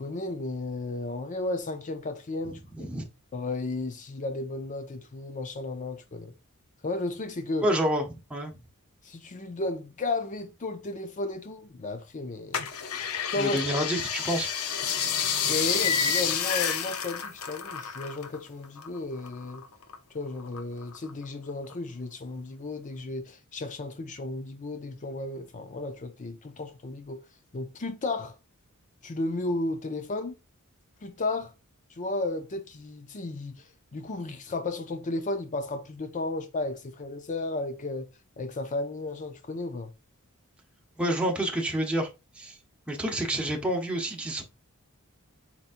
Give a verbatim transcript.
connais, mais euh, en vrai, ouais, cinquième, quatrième, tu connais. Genre, euh, et s'il a des bonnes notes et tout, machin, nan, nan, tu connais. En vrai, le truc, c'est Ouais, que genre, ouais. si tu lui donnes gavé tôt le téléphone et tout, bah après, mais. Il va Comment? devenir addict, tu penses? Mais ouais, déjà, moi, moi, je t'avoue, je t'avoue, je suis agent de quatre sur mon Bigo. euh, tu vois, genre, euh, tu sais, dès que j'ai besoin d'un truc, je vais être sur mon Bigo. Dès que je vais chercher un truc, je suis sur mon Bigo. Dès que je lui envoie. Enfin, voilà, tu vois, t'es tout le temps sur ton Bigo. Donc, plus tard, tu le mets au téléphone. Plus tard, tu vois, euh, peut-être qu'il. Tu sais, il- du coup, vu qu'il sera pas sur ton téléphone, il passera plus de temps, je sais pas, avec ses frères et sœurs, avec, euh, avec sa famille, machin. Tu connais ou pas? Ouais, je vois un peu ce que tu veux dire. Mais le truc, c'est que j'ai pas envie aussi qu'il se